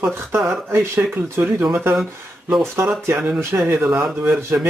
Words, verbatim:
فتختار أي شكل تريده. مثلا لو افترضت يعني نشاهد الهاردوير جميع